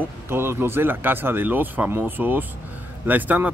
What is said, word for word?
Todos los de la casa de los famosos la están